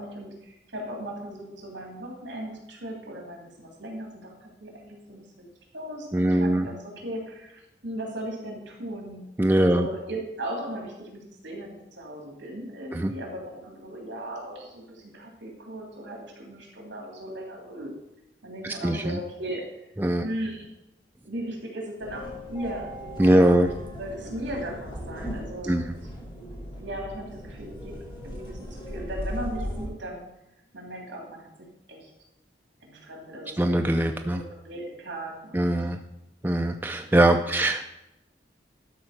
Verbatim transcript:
Und ich habe auch mal versucht, so beim Wochenendtrip oder mal 'n bisschen was Längeres und dachte irgendwie: „Eigentlich so 'n bisschen nicht Lust.“ Und ich frage mich Mhm. dann so: „Okay, hm, was soll ich denn tun?“ Ja. Also, ihr ist auch immer wichtig, mich zu sehen, wenn ich zu Hause bin Mhm. irgendwie, aber wenn man so: „Ja, aber so 'n bisschen Kaffee kurz, so halbe Stunde, Stunde“, aber so länger, äh. Dann denke ich Ist mir auch nicht, so: ja. „Okay, Ja. hm, wie wichtig ist es denn auch ihr? Ja. Und soll es mir dann auch sein?“ Also, Mhm. ja, manchmal habe ich das Gefühl, ich gebe irgendwie 'n bisschen zu viel. Und dann, wenn man sich sieht, dann man merkt auch, man hat sich echt entfremdet, also, dass man nicht mehr Auseinandergelebt, ne? reden kann und Mhm. Mhm. Ja.